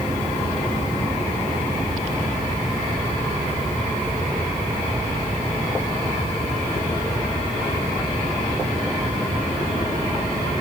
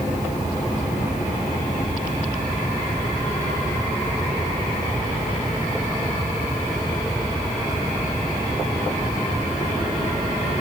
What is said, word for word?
(no speech)